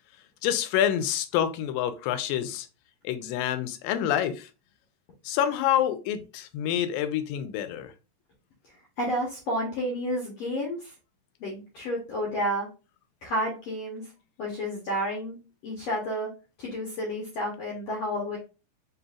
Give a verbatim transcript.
Just friends talking about crushes, exams, and life. Somehow it made everything better. And our spontaneous games, like truth or dare, card games, or just daring each other to do silly stuff in the hallway.